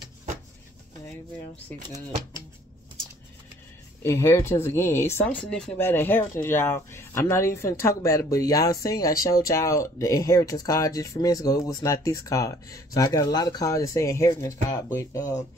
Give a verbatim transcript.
Maybe I don't see good. Inheritance again. It's something significant about inheritance, y'all. I'm not even finna talk about it, but y'all seen I showed y'all the inheritance card just a few minutes ago. It was not this card. So I got a lot of cards that say inheritance card, but uh,